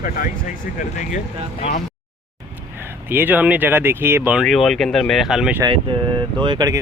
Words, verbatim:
कटाई सही से कर देंगे। आम ये जो हमने जगह देखी है बाउंड्री वॉल के अंदर, मेरे ख्याल में शायद दो एकड़ के